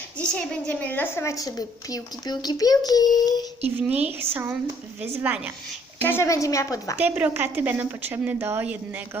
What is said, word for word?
Dzisiaj będziemy losować sobie piłki, piłki, piłki. I w nich są wyzwania. Każda będzie miała po dwa. Te brokaty będą potrzebne do jednego